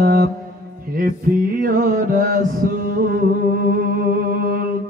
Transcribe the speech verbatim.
হে প্রিয় রাসূল।